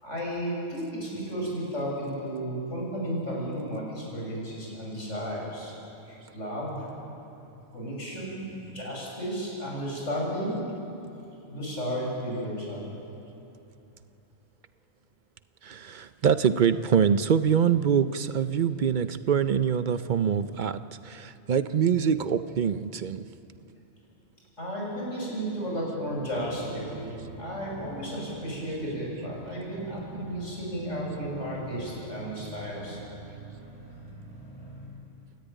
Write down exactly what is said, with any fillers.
I think it's because we tap into fundamentally human experiences and desires: love, connection, justice, understanding. Those are universal. That's a great point. So, beyond books, have you been exploring any other form of art, like music or painting? I've been listening to a lot more jazz lately. I've always appreciated it, but I've been actively seeking out new artists and styles.